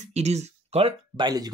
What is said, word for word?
It is called biological.